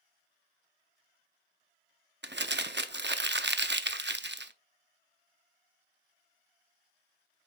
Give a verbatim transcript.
(no speech)